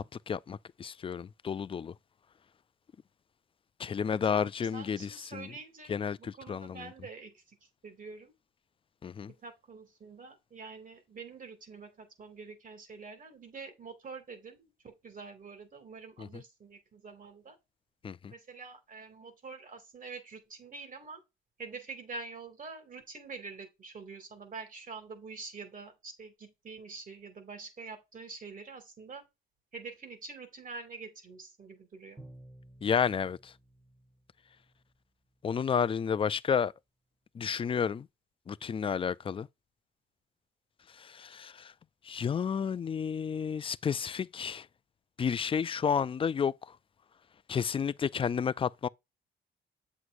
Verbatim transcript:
Kitaplık yapmak istiyorum. Dolu dolu. Kelime dağarcığım Sen şimdi gelişsin. söyleyince Genel bu kültür konuda ben anlamında. de eksik hissediyorum. Hı hı. Kitap konusunda. Yani benim de rutinime katmam gereken şeylerden. Bir de motor dedin. Çok güzel bu arada. Umarım Hı hı. alırsın yakın zamanda. Hı hı. Mesela e, motor aslında evet rutin değil ama hedefe giden yolda rutin belirletmiş oluyor sana. Belki şu anda bu işi ya da işte gittiğin işi ya da başka yaptığın şeyleri aslında hedefin için rutin haline getirmişsin gibi duruyor. Yani evet. Onun haricinde başka düşünüyorum. Rutinle alakalı. Yani spesifik bir şey şu anda yok. Kesinlikle kendime katmam